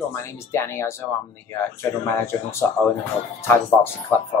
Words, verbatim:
My name is Danny Ezzo. I'm the uh, general manager and also owner of Tiger Boxing Club.